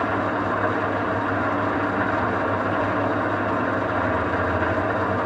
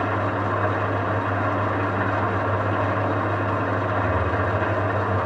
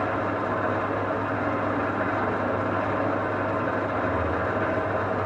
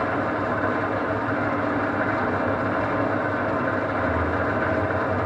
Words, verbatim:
(no speech)